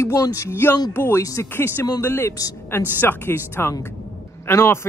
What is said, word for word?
He wants young boys to kiss him on the lips and suck his tongue. And I think